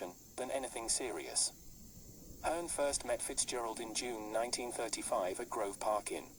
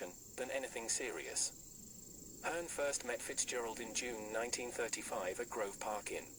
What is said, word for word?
than anything serious. Hearn first met Fitzgerald in June nineteen thirty-five at Grove Park Inn.